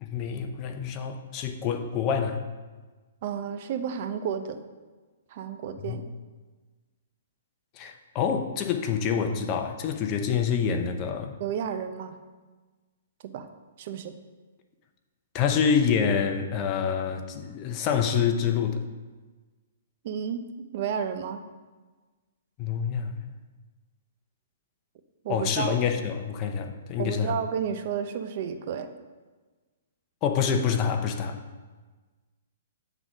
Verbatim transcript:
没有燃烧，是国国外的。呃，是一部韩国的韩国电影。哦，这个主角我知道啊，这个主角之前是演那个，刘亚仁嘛，对吧？是不是？他是演呃丧尸之路的嗯，刘亚仁吗？挪亚。哦，是吧？应我不知道，该是的，我看一下，这应我不知道该是他。跟你说的是不是一个哎。哦，不是，不是他，不是他。